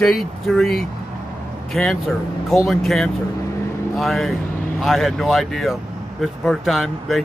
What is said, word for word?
Stage three cancer, colon cancer. I I had no idea. This is the first time they